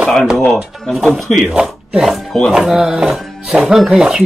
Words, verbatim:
炸完之后让它更脆是吧？对，口感。呃，水分可以去。